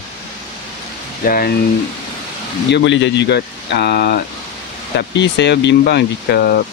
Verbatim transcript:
dan dia boleh jadi juga, uh, tapi saya bimbang jika